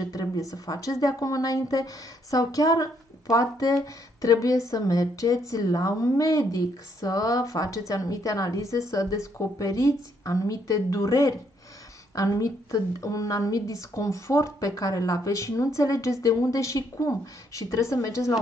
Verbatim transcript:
trebuie să faceți de acum înainte sau chiar poate trebuie să mergeți la un medic, să faceți anumite analize, să descoperiți anumite dureri, anumit, un anumit disconfort pe care îl aveți și nu înțelegeți de unde și cum și trebuie să mergeți la